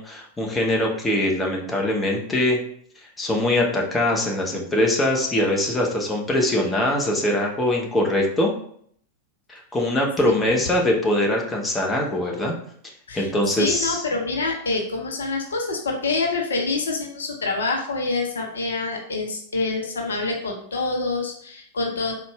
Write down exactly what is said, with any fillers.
un género que lamentablemente son muy atacadas en las empresas y a veces hasta son presionadas a hacer algo incorrecto con una Sí. promesa de poder alcanzar algo, ¿verdad? Sí, no, Entonces, pero mira eh, cómo son las cosas, porque ella es feliz haciendo su trabajo, ella es, am- ella es, es amable con todos, con todo